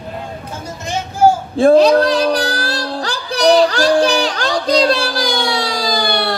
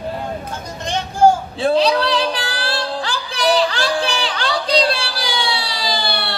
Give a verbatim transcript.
Yo. Erwana. Oke, oke, oke banget.